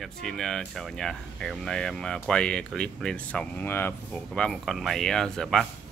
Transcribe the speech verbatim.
Em xin uh, chào cả nhà. Ngày hôm nay em uh, quay clip lên sóng uh, phục vụ các bác một con máy uh, rửa bát